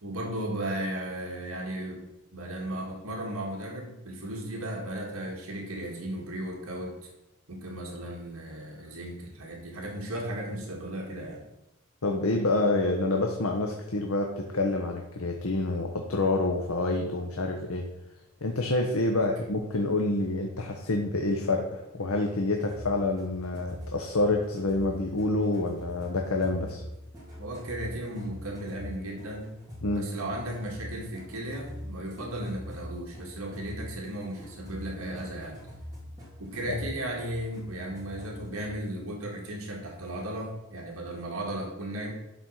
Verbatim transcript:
وبرضه ب- يعني بدل ما اتمرن مع مدرب بالفلوس دي بقى بدات اشتري كرياتين وبري ورك اوت. ممكن مثلا آه، زنك، الحاجات دي حاجات مش شويه، حاجات مش صيدليه كده يعني. طب ايه بقى؟ يعني انا بسمع ناس كتير بقى بتتكلم عن الكرياتين واضراره وفوائده ومش عارف ايه. انت شايف ايه بقى؟ كده ممكن قول لي انت حسيت بايه الفرق، وهل كليتك فعلا آه، اتأثرت زي ما بيقولوا ولا ده كلام بس؟ هو الكرياتين مكمل آمن جدا، بس لو امم. عندك مشاكل في الكلية ما يفضل إنك ما تاخدوش، بس لو كليتك سليمة ومش هيسبب لك أي أذى يعني. والكرياتين يعني يعني مميزاته بيعمل ووتر ريتينشن تحت العضلة، يعني بدل ما العضلة تكون نايمة